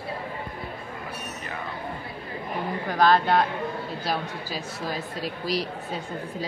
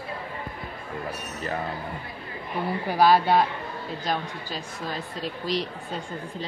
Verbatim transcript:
Guardiamo. Comunque vada, è già un successo essere qui, essere stati